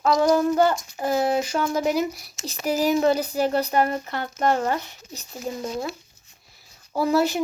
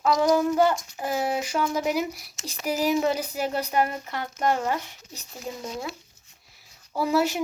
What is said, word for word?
aralarında e, şu anda benim istediğim böyle size göstermek kartlar var. İstediğim böyle. Onları şimdi